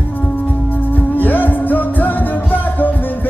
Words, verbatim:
Yes, don't turn your back on me, baby.